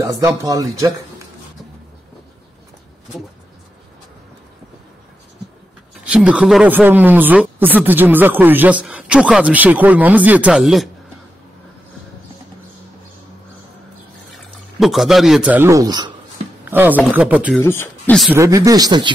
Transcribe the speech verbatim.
Birazdan parlayacak. Şimdi kloroformumuzu ısıtıcımıza koyacağız. Çok az bir şey koymamız yeterli. Bu kadar yeterli olur. Ağzını kapatıyoruz. Bir süre bir beş dakika.